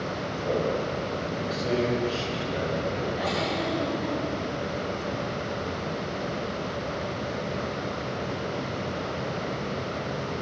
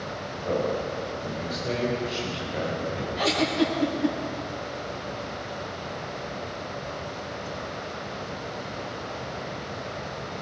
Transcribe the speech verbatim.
Oh, extending the sheet metal.